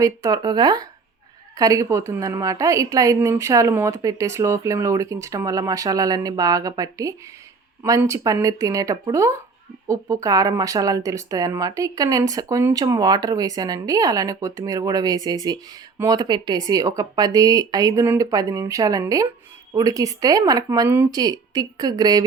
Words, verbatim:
అవి త్వరగా కరిగిపోతుంది అనమాట. ఇట్లా ఐదు నిమిషాలు మూత పెట్టి స్లో ఫ్లేమ్లో ఉడికించడం వల్ల మసాలాలన్నీ బాగా పట్టి మంచి పన్నీర్ తినేటప్పుడు ఉప్పు కారం మసాలాలు తెలుస్తాయి అన్నమాట. ఇక్కడ నేను కొంచెం వాటర్ వేసానండి, అలానే కొత్తిమీర కూడా వేసేసి మూత పెట్టేసి ఒక పది ఐదు నుండి పది నిమిషాలండి ఉడికిస్తే మనకు మంచి థిక్ గ్రేవీ